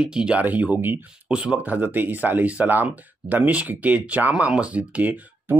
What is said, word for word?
की जा रही होगी। उस वक्त हज़रत ईसा अलैहिस्सलाम दमिश्क के जामा मस्जिद के